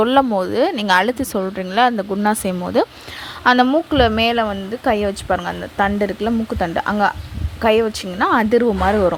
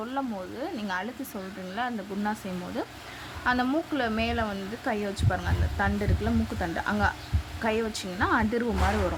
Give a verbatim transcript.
சொல்லும் போது நீங்கள் அழுத்தி சொல்கிறீங்களா அந்த குன்னா செய்யும் போது அந்த மூக்கில் மேலே வந்து கையை வச்சு பாருங்கள், அந்த தண்டு இருக்குல்ல மூக்கு தண்டு, அங்கே கையை வச்சிங்கன்னா அதிர்வு மாதிரி வரும்.